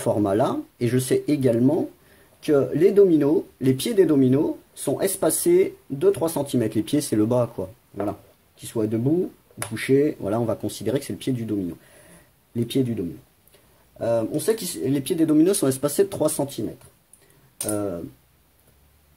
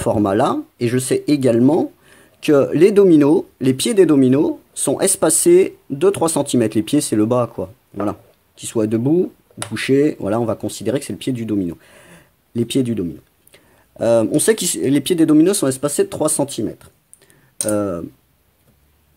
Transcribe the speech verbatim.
format-là. Et je sais également que les dominos, les pieds des dominos sont espacés de trois centimètres. Les pieds, c'est le bas, quoi. Voilà. Qu'il soit debout, couché, voilà, on va considérer que c'est le pied du domino. Les pieds du domino. Euh, on sait que les pieds des dominos sont espacés de trois centimètres. Euh,